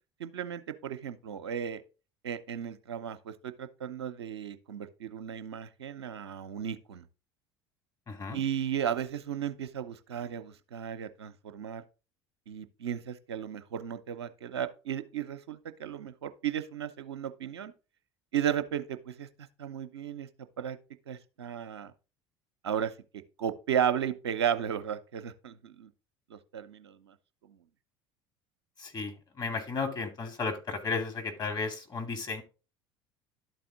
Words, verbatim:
Simplemente, por ejemplo, eh, e en el trabajo estoy tratando de convertir una imagen a un icono. Ujú. Y a veces uno empieza a buscar, y a buscar, y a transformar, y piensas que a lo mejor no te va a quedar, y y resulta que a lo mejor pides una segunda opinión, y de repente, pues, esta está muy bien, esta práctica está, ahora sí que copiable y pegable, ¿verdad? Que son los términos más comunes. Sí, me imagino que entonces a lo que te refieres es a que tal vez un dise